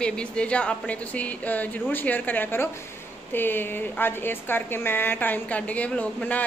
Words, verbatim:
Babies दे जां अपने तुसी जरूर शेयर करया करो। तो अज इस करके मैं टाइम कड्ढ के व्लॉग बना